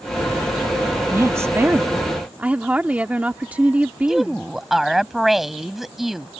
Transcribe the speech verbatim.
Yes, very. I have hardly ever an opportunity of being. You are a brave youth.